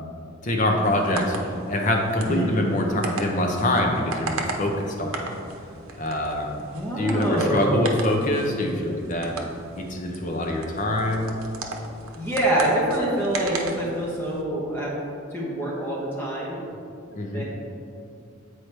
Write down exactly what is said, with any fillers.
take on projects and have complete them in more time, in less time because you're focused on it. Uh, do you ever struggle with focus? Do you feel like that eats into a lot of your time? Yeah, I definitely feel like I feel so I have to work all the time. Mm-hmm. that